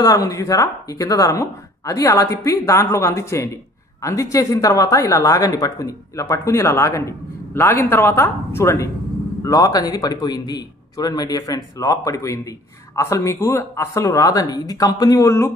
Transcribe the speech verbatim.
దారం ఉంది చూసారా, ఈ కింద దారము అది అలా తిప్పి దాంట్లోకి అందించేయండి. అందించేసిన తర్వాత ఇలా లాగండి, పట్టుకుని ఇలా పట్టుకుని ఇలా లాగండి. లాగిన తర్వాత చూడండి లాక్ అనేది పడిపోయింది. చూడండి మై డియర్ ఫ్రెండ్స్, లాక్ పడిపోయింది. అసలు మీకు అసలు రాదండి. ఇది కంపెనీ వాళ్ళు